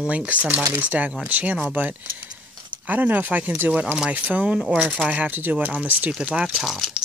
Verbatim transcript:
link somebody's daggone channel, but I don't know if I can do it on my phone or if I have to do it on the stupid laptop.